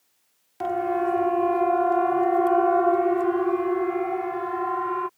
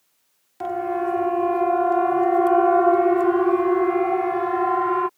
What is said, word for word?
(no speech)